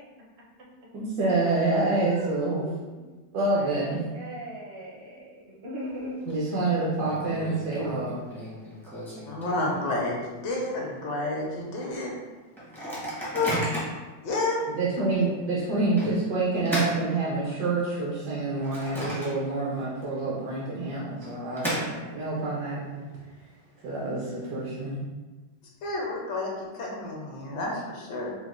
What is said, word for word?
It's a little bit. You just wanted to pop in and say hello. Well, I'm glad you did. I'm glad you did. Yeah. Between between just waking up and having church first thing in the morning, I was a little more than my poor little brain could handle. So I nope on that. So that was the first thing. Good. We're glad you came in here. That's for sure.